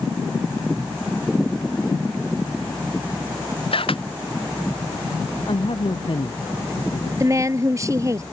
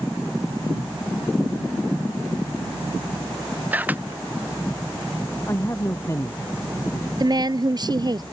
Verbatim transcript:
I have no penny. The man whom she hated.